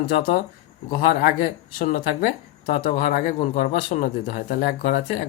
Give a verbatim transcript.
যত ঘর আগে শূন্য থাকবে তত ঘর আগে গুণ করার পর শূন্য দিতে হয়। তাহলে এক ঘর আছে, এক